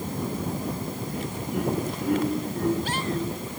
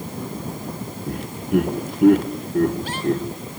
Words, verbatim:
(no speech)